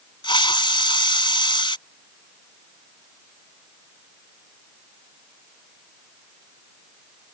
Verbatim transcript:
(no speech)